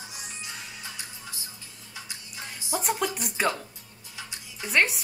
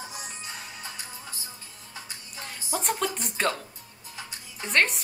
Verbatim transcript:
What's up with this goat? Is there